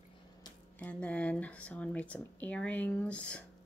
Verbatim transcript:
And then someone made some earrings.